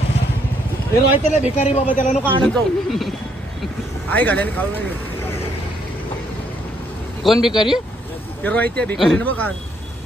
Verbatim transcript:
राहते भिकारी बाबा त्याला नको आणत जाऊ आई घाल्याने खाऊ नाही कोण भिकारी भिकारी बघा